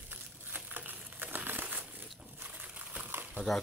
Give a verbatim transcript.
I got